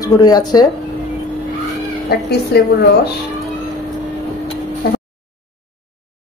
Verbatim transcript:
গরুই আছে, এক পিস লেবুর রস।